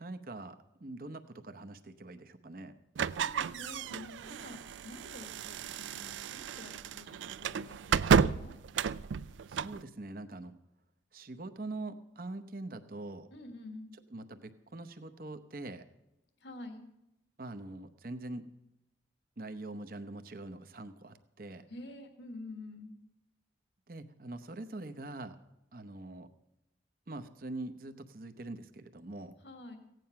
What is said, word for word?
何かどんなことから話していけばいいでしょうかね。そうですね、なんかあの仕事の案件だとうんうん。ちょっとまた別個の仕事で、はい。まあ、あの全然内容もジャンルも違うのがさんこあって、へえ、うんうんうん。であのそれぞれがあのまあ普通にずっと続いてるんですけれども、はい。